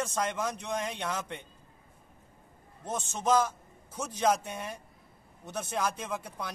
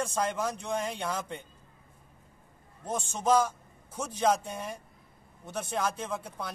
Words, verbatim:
साहिबान जो है यहाँ पे वो सुबह खुद जाते हैं, उधर से आते वक्त पानी